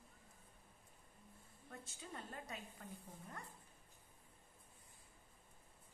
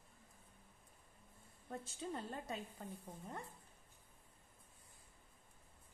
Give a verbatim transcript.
வச்சுட்டு நல்லா டைட் பண்ணிக்கோங்க.